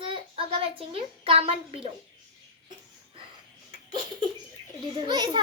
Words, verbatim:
വെച്ചെങ്കിൽ comment below